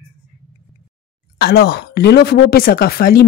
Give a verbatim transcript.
Alors, lelo fo bopesa ka Fally